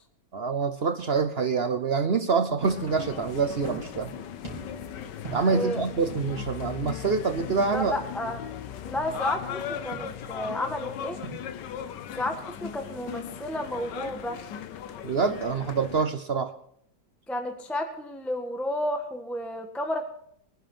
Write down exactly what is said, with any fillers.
انا ما اتفرجتش عليه الحقيقه يعني يعني مين سعاد حسني ده عشان تعمل لها سيره مش فاهم. عملت ايه سعاد حسني مش فاهم مثلت قبل كده يعني لا ولا؟ لا لا، سعاد حسني كانت عملت ايه؟ سعاد حسني كانت ممثلة موهوبة. بجد انا ما حضرتهاش الصراحه. كانت شكل وروح وكاميرا